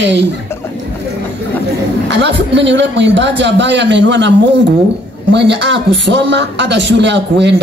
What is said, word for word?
Alafu mimi ni yule mwimbaji ambaye amenua na Mungu mwenye a kusoma hata shule ya kuenda.